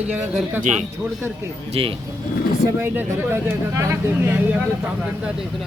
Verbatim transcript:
जगह घर का काम छोड़ करके जी इस समय घर का जगह काम देखना है या कोई काम धंधा देखना